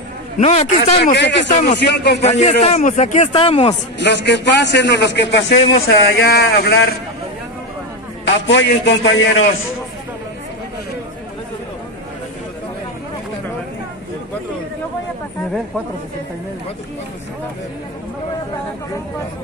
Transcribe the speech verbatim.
No, aquí estamos, aquí estamos, aquí estamos, aquí estamos. Los que pasen o los que pasemos allá a hablar, apoyen, compañeros. Nivel cuatro sesenta y nueve.